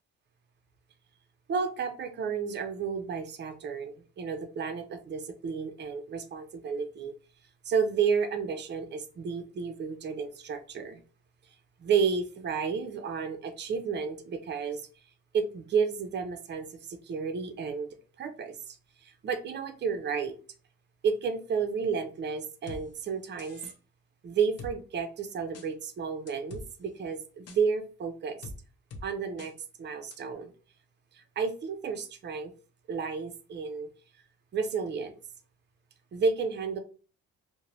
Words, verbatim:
Well, Capricorns are ruled by Saturn, you know, the planet of discipline and responsibility. So their ambition is deeply rooted in structure. They thrive on achievement because it gives them a sense of security and purpose. But you know what? You're right. It can feel relentless, and sometimes they forget to celebrate small wins because they're focused on the next milestone. I think their strength lies in resilience. They can handle